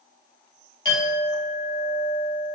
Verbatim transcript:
(no speech)